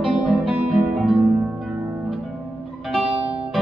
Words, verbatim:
(no speech)